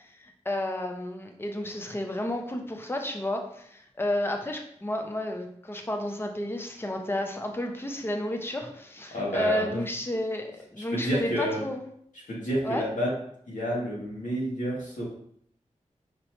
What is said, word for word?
Hem et donc ce serait vraiment cool pour toi, tu vois? Heu, après j moi moi, heu, quand je pars dans un pays, ce qui m'intéresse un peu le plus, c'est la nourriture. Ah bah, Heu, donc je sais je peux donc te je dire connais pas que trop je peux te dire que ouais? là-bas, il y a le meilleur so